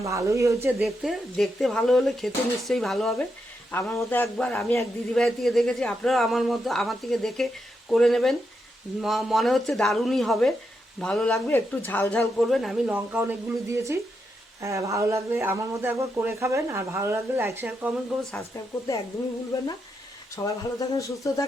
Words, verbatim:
ভালোই হয়েছে দেখতে দেখতে ভালো হলে খেতে নিশ্চয়ই ভালো হবে। আমার মতো একবার আমি এক দিদিভাইয়ের থেকে দেখেছি, আপনারা আমার মতো আমার থেকে দেখে করে নেবেন। মনে হচ্ছে দারুণই হবে, ভালো লাগবে। একটু ঝাল ঝাল করবেন, আমি লঙ্কা অনেকগুলো দিয়েছি। ভালো লাগলে আমার মতো একবার করে খাবেন, আর ভালো লাগলে লাইক শেয়ার কমেন্ট করবেন, সাবস্ক্রাইব করতে একদমই ভুলবেন না। সবাই ভালো থাকেন, সুস্থ থাকেন।